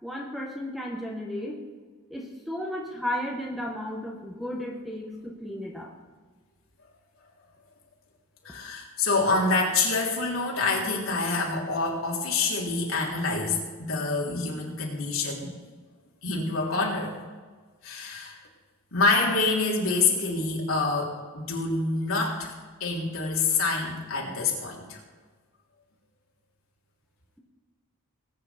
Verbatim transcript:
one person can generate is so much higher than the amount of good it takes to clean it up. So, on that cheerful note, I think I have o- officially analyzed the human condition into a corner. My brain is basically a do not enter sign at this point.